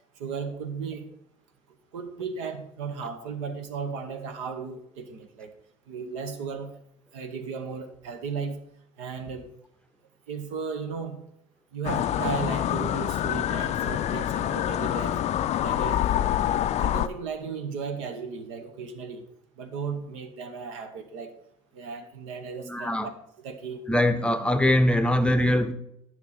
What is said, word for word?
Sugar could be could be that not harmful, but it's all about like how you taking it. Like you- less sugar uh, give you a more healthy life, and if uh, you know you have to try like to eat sweet and fruit drinks in your daily life, like uh, eat the thing like you enjoy casually, like occasionally, but don't make them a habit. Like yeah, in the end, as a Yeah, like the key. right. Uh, again, another real